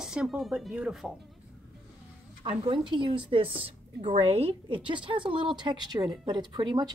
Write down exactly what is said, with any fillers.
simple but beautiful. I'm going to use this gray. It just has a little texture in it, but it's pretty much